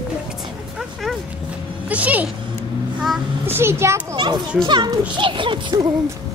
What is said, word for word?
Ty zie. Ty zie Jacob. Sam cicho doen.